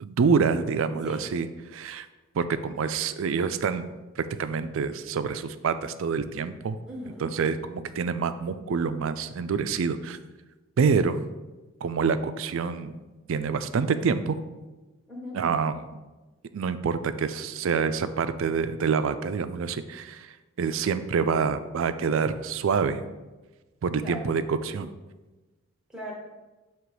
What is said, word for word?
dura, digámoslo así, porque como es, ellos están prácticamente sobre sus patas todo el tiempo, Ujú. entonces como que tiene más músculo, más endurecido. Pero como la cocción tiene bastante tiempo, Ujú. ah, no importa que sea esa parte de, de la vaca, digámoslo así, eh, siempre va, va a quedar suave por el tiempo Claro, de cocción. claro.